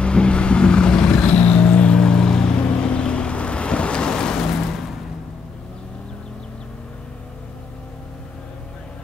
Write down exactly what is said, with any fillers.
(no speech)